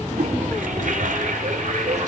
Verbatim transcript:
(no speech)